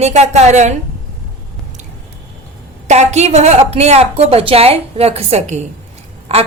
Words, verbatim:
का कारण ताकि वह अपने आप को बचाए रख सके।